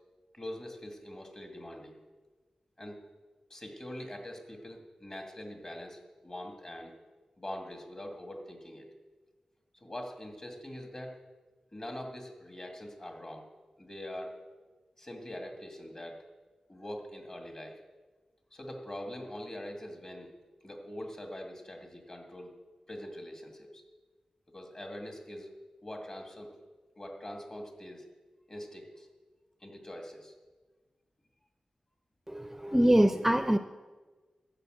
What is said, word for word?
Closeness feels emotionally demanding, and securely attached people naturally balance warmth and boundaries without overthinking it. So, what's interesting is that none of these reactions are wrong. They are simply adaptation that worked in early life. So, the problem only arises when the old survival strategy control present relationships, because awareness is what transforms what transforms these instincts into choices. Yes, I agree.